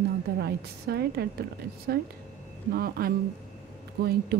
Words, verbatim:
Now the right side, at the right side. Now I'm going to